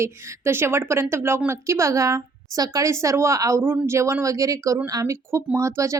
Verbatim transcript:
तर शेवटपर्यंत ब्लॉग नक्की बघा. सकाळी सर्व आवरून जेवण वगैरे करून आम्ही खूप महत्त्वाच्या